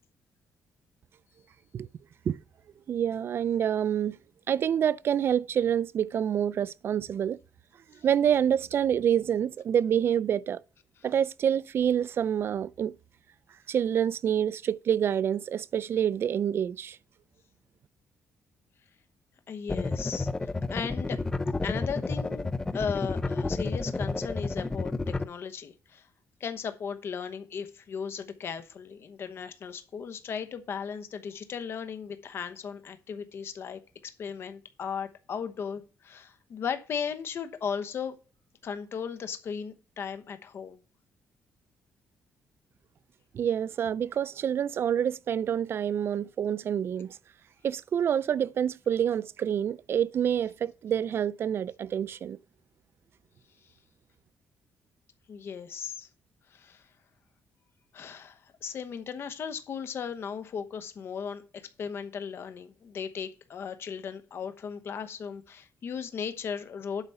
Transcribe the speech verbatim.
Yeah, and um, I think that can help children become more responsible. When they understand reasons, they behave better. But I still feel some uh, im- children need strictly guidance, especially at the young age. Yes, and another thing, uh, serious concern is about technology. Can support learning if used carefully. International schools try to balance the digital learning with hands on activities like experiment, art, outdoor. But parents should also control the screen time at home. Yes, uh, because children's already spent on time on phones and games. If school also depends fully on screen, it may affect their health and ad- attention. Yes. Same international schools are now focused more on experimental learning. They take uh, children out from classroom, use nature, road